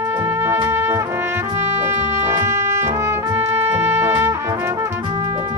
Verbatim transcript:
(no speech)